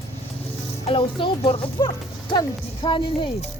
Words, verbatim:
alo so bor bor kan ti khanin hei